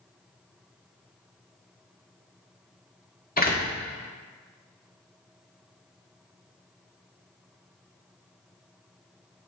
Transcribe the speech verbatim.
(no speech)